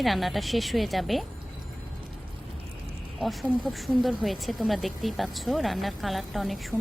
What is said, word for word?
রান্নাটা শেষ হয়ে যাবে। অসম্ভব সুন্দর হয়েছে, তোমরা দেখতেই পাচ্ছ রান্নার কালারটা অনেক সুন্দর।